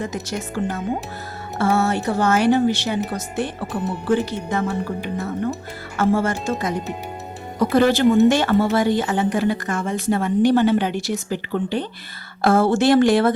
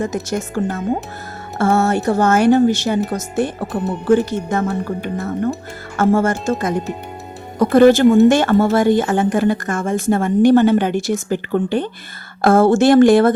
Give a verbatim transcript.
తెచ్చేసుకున్నాము. ఇక వాయనం విషయానికి వస్తే ఒక ముగ్గురికి ఇద్దామనుకుంటున్నాను అమ్మవారితో కలిపి. ఒకరోజు ముందే అమ్మవారి అలంకరణకు కావాల్సినవన్నీ మనం రెడీ చేసి పెట్టుకుంటే ఉదయం లేవగా